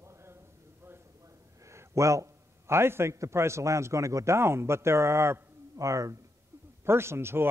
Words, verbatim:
What happens to the price of land? Well, I think the price of land is going to go down, but there are, are persons who